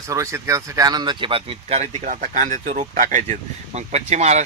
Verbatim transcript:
सर्व शेतकऱ्यांसाठी आनंदाची बातमी, कारण तिकडे आता कांद्याचे रोप टाकायचे. मग पश्चिम महाराष्ट्र